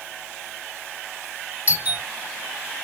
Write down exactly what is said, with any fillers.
(no speech)